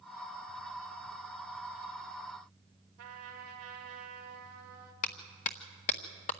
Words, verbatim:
(no speech)